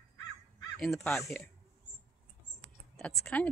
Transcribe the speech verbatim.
in the pot here. That's kind of